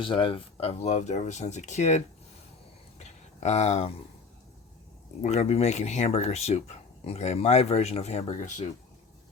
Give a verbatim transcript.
that I've I've loved ever since a kid. Um, we're gonna be making hamburger soup. Okay, my version of hamburger soup.